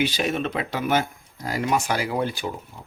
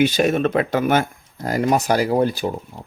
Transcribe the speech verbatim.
Fish ആയതുകൊണ്ട് പെട്ടെന്ന് അതിൻ്റെ മസാലയൊക്കെ വലിച്ചോളും.